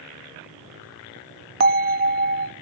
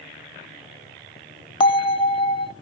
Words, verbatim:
(no speech)